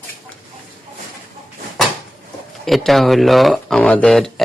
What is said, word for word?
এটা হলো আমাদের